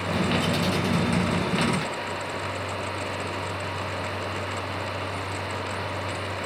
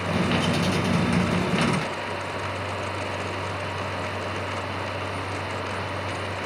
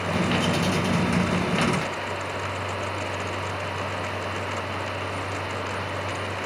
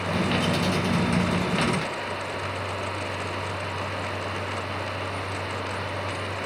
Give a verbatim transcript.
(no speech)